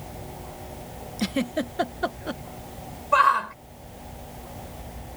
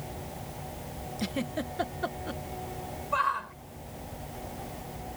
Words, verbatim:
Fuck!